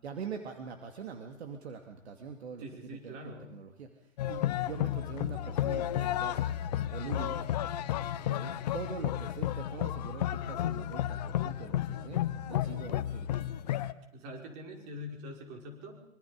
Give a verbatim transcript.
Y a mí me, me apasiona, me gusta mucho la computación, todo lo sí, que sí, tiene sí, que ver claro. con tecnología. Yo me considero una persona todo lo que sé, te puedo asegurar que casi noventa por ciento de lo que sé, ha sido. ¿Sabes qué tienes? ¿Sí has escuchado ese concepto?